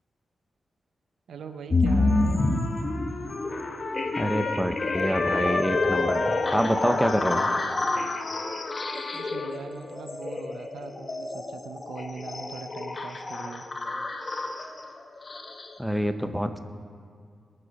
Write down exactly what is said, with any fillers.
Hello भाई, क्या हाल है। अरे बढ़िया भाई, एक नंबर। आप बताओ क्या कर रहे हो। कुछ नहीं यार, मैं थोड़ा बोर हो रहा था तो मैंने सोचा तुम्हें कॉल मिला लूँ थोड़ा टाइम पास के लिए। अरे ये तो बहुत